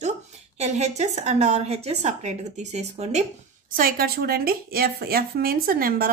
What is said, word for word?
First LHS and RHS సపరేట్గా తీసేసుకోండి. So ఇక్కడ చూడండి ఎఫ్ ఎఫ్ మీన్స్ నెంబర్